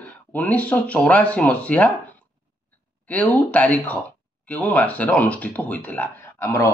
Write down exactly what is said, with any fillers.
उन्नीस चौरासी मसीहा केउ तारीख केउ मासरे अनुष्ठित होइथिला हमरो